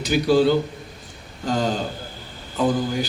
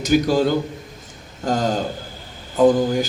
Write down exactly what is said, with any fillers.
ಋತ್ವಿಕ್ ಅವರು ಅವರು